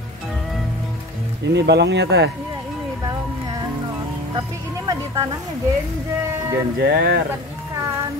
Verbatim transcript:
Ini balongnya teh? Iya ini balongnya. No. Tapi ini mah ditanamnya genjer. Genjer. Bukan ikan.